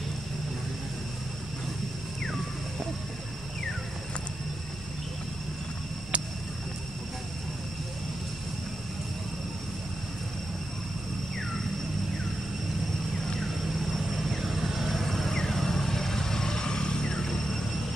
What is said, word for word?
(no speech)